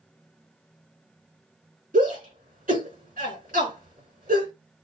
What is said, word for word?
(no speech)